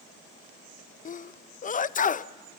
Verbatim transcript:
(no speech)